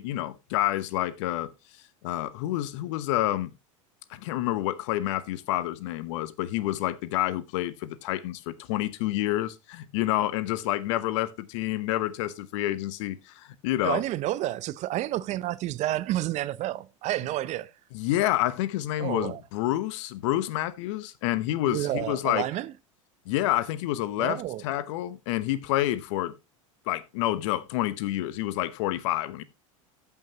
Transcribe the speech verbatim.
you know, guys like uh, uh, who was who was um, I can't remember what Clay Matthews' father's name was, but he was like the guy who played for the Titans for twenty-two years, you know, and just like never left the team, never tested free agency, you know. No, I didn't even know that. So I didn't know Clay Matthews' dad was in the N F L. I had no idea. Yeah, I think his name oh. was Bruce Bruce Matthews, and he was yeah, he was like lineman? Yeah, I think he was a left oh. tackle, and he played for like no joke twenty-two years. He was like forty-five when he